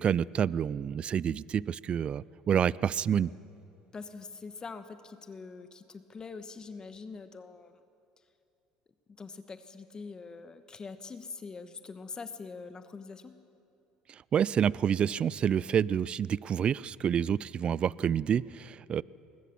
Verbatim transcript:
cas, à notre table, on essaye d'éviter parce que, heu ou alors avec parcimonie. Parce que c'est ça, en fait, qui te qui te plaît aussi, j'imagine, dans dans cette activité, heu, créative, c'est, heu, justement ça, c'est, heu, l'improvisation? Ouais, c'est l'improvisation, c'est le fait de aussi découvrir ce que les autres, ils vont avoir comme idée, heu